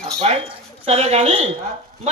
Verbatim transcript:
అబ్బాయి సరే గాని